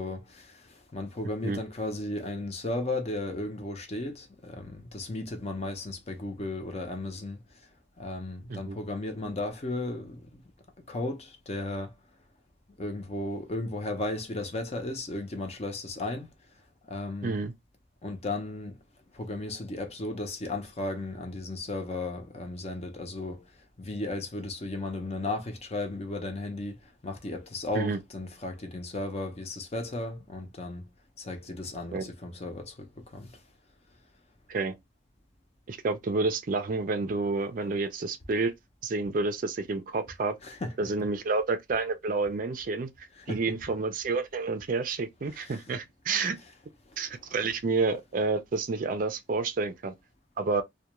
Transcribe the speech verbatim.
Man programmiert mhm. dann quasi einen Server, der irgendwo steht. Ähm, das mietet man meistens bei Google oder Amazon. Ähm, mhm. Dann programmiert man dafür Code, der irgendwo irgendwoher weiß, wie das Wetter ist. Irgendjemand schleust es ein. Ähm, mhm. Und dann programmierst du die App so, dass sie Anfragen an diesen Server ähm, sendet. Also wie als würdest du jemandem eine Nachricht schreiben über dein Handy, macht die App das auch, mhm. dann fragt ihr den Server, wie ist das Wetter, und dann zeigt sie das an, okay. was sie vom Server zurückbekommt. Okay. Ich glaube, du würdest lachen, wenn du, wenn du jetzt das Bild sehen würdest, das ich im Kopf habe. Da sind nämlich lauter kleine blaue Männchen, die die Informationen hin und her schicken, weil ich mir äh, das nicht anders vorstellen kann. Aber